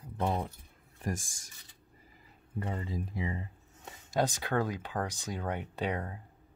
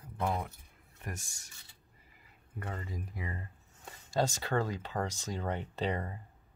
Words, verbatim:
about this garden here. That's curly parsley right there.